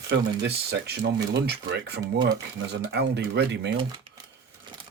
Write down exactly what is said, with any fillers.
Filming this section on my lunch break from work, and there's an Aldi ready meal